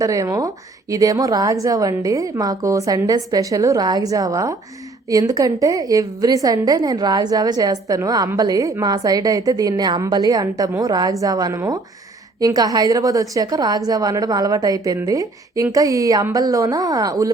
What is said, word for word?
తిట్టరేమో. ఇదేమో రాగి జావ అండి, మాకు సండే స్పెషల్ రాగి జావ. ఎందుకంటే ఎవ్రీ సండే నేను రాగి జావే చేస్తాను. అంబలి మా సైడ్ అయితే దీన్ని అంబలి అంటాము, రాగి జావ అనము. ఇంకా హైదరాబాద్ వచ్చాక రాగి జావ అనడం అలవాటు అయిపోయింది. ఇంకా ఈ అంబలిలోన ఉల్లి